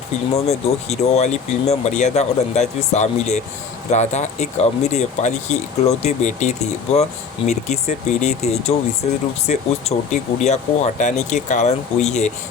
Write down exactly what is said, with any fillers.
फिल्मों में दो हीरो वाली फिल्में मर्यादा और अंदाज में शामिल है। राधा एक अमीर व्यापारी की इकलौती बेटी थी। वह मिर्गी से पीड़ित है, जो विशेष रूप से उस छोटी गुड़िया को हटाने के कारण हुई है